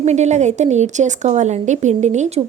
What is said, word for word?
మిడిలాగా అయితే నీట్ చేసుకోవాలండి పిండిని. చూ